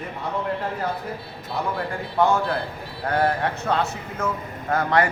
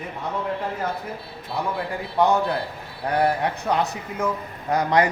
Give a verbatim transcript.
ভালো ব্যাটারি আছে, ভালো ব্যাটারি পাওয়া যায়, একশো আশি কিলো মাইল